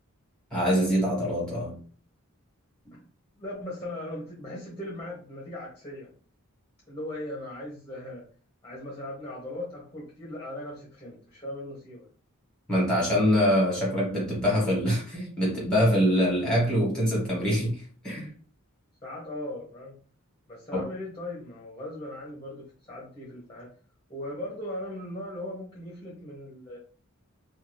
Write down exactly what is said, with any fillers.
عايز ازيد عضلات، اه. لا بس انا بحس بتقلب معايا بنتيجه عكسيه. اللي هو ايه، انا عايز عايز مثلا ابني عضلات، اكل كتير، لا الاقي نفسي تخنت، مش فاهم ايه المصيبه. ما انت عشان آه، شكلك بتدبها في ال... بتدبها في ال- الاكل وبتنسى التمرين. ساعات اه فاهم. بس هعمل ايه طيب، ما هو غصب عني برضو في ساعات بتيجي في الامتحان. وبرضو انا من النوع اللي هو ممكن يفلت من